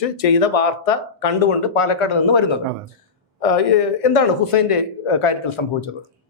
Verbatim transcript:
Post ചെയ്ത വാർത്ത കണ്ടുകൊണ്ട് പാലക്കാട് നിന്ന് വരുന്നത്. എന്താണ് ഹുസൈൻ്റെ കാര്യത്തിൽ സംഭവിച്ചത്?